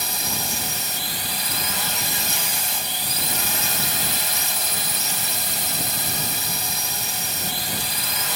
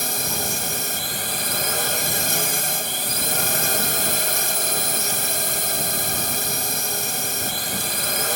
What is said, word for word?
(no speech)